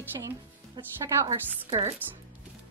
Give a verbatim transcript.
Let's check out our skirt.